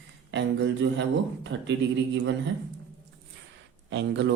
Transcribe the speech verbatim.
Angle जो है वो थर्टी डिग्री गिवन है। एंगल